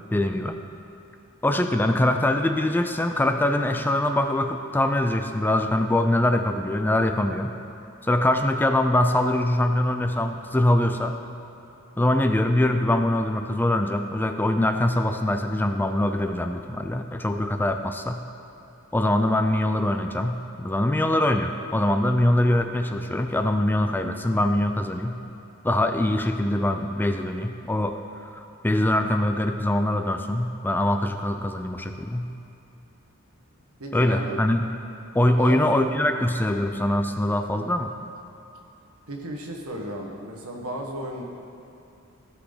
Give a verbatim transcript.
dediğim gibi. O şekilde hani karakterleri bileceksin, karakterlerin eşyalarına bakıp, bakıp tahmin edeceksin birazcık hani bu neler yapabiliyor, neler yapamıyor. Mesela karşımdaki adam ben saldırı gücü şampiyonu oynuyorsam, zırh alıyorsa o zaman ne diyorum? Diyorum ki ben bunu öldürmekte zorlanacağım. Özellikle oyunun erken safhasındaysa diyeceğim ki ben bunu öldüremeyeceğim büyük ihtimalle. E, çok büyük hata yapmazsa. O zaman da ben minyonları oynayacağım. O zaman da minyonları oynuyorum. O zaman da minyonları yönetmeye çalışıyorum ki adam minyonu kaybetsin, ben minyon kazanayım. Daha iyi şekilde ben base'e döneyim. O base'e dönerken böyle garip bir zamanlara dönsün. Ben avantajı kazanayım o şekilde. Öyle. Hani oy, oyunu oynayarak gösterebilirim sana aslında daha fazla ama. Peki bir şey soracağım. Mesela bazı oyun